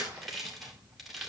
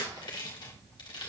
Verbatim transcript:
(no speech)